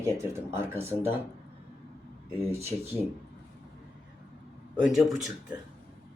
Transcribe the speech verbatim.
getirdim arkasından e, çekeyim. Önce bu çıktı.